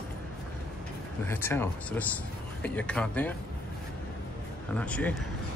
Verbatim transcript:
the hotel. So let's hit your card there, and that's you.